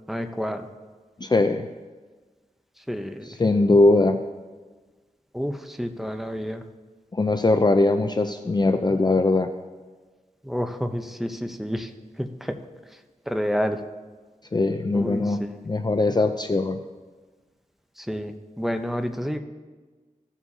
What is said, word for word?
Tal cual. Sí, Sí. sin duda. Uf, sí, toda la vida. Uno se ahorraría muchas mierdas, la verdad. Uy, sí, sí, sí. Real. Sí, muy Uy, sí. bueno. Mejor esa opción. Sí. Bueno, ahorita sí.